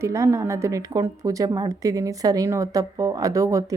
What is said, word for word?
ಗೊತ್ತಿಲ್ಲ. ನಾನು ಅದನ್ನ ಇಟ್ಕೊಂಡು ಪೂಜೆ ಮಾಡ್ತಿದ್ದೀನಿ. ಸರಿನೋ ತಪ್ಪೋ ಅದು ಗೊತ್ತಿಲ್ಲ.